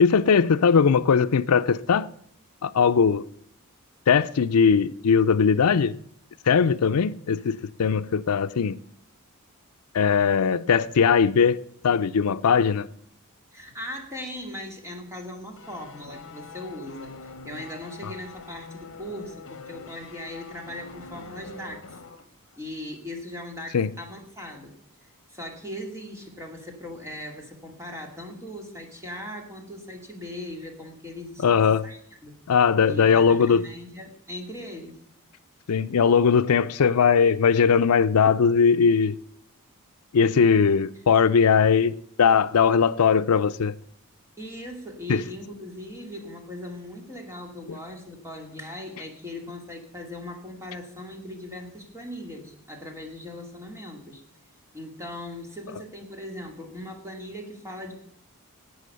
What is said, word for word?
E você tem, você sabe alguma coisa assim para testar? A- Algo, teste de, de usabilidade? Serve também esse sistema que você está, assim, é, teste A e B, sabe, de uma página? Ah, tem, mas é no caso é uma fórmula que você usa. Eu ainda não cheguei Ah, nessa parte do curso, porque o Power B I ele trabalha com fórmulas DAX. E isso já é um DAX sim. avançado. Só que existe para você, pro- é, você comparar tanto o site A quanto o site B e ver como que eles estão se Aham. saindo. Ah, da- E daí ao longo fazer do, média entre eles. sim, e ao longo do tempo você vai, vai gerando mais dados e, e, e esse Power B I dá, dá o relatório para você. Isso, e inclusive uma coisa muito legal que eu gosto do Power B I é que ele consegue fazer uma comparação entre diversas planilhas através dos relacionamentos. Então, se você tem, por exemplo, uma planilha que fala de